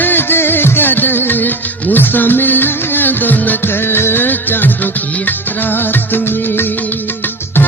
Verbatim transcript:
दे कदर मूंसां मिलण दो न कर चांदो की रात में।